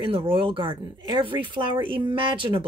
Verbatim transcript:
in the royal garden, every flower imaginable